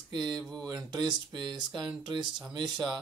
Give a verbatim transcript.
के वो इंटरेस्ट पे, इसका इंटरेस्ट हमेशा